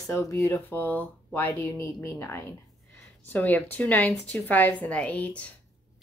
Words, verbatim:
So beautiful. Why do you need me? Nine. So we have two nines, two fives, and an eight.